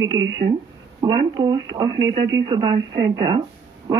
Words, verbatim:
One post of Netaji Subhash Center.